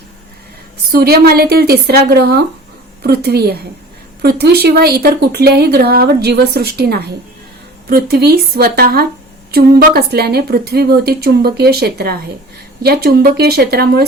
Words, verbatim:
सूर्यमालेतील तिसरा ग्रह पृथ्वी आहे. पृथ्वीशिवाय इतर कुठल्याही ग्रहावर जीवसृष्टी नाही. पृथ्वी स्वतः चुंबक असल्याने पृथ्वीभोवती चुंबकीय क्षेत्र आहे. या चुंबकीय क्षेत्रामुळे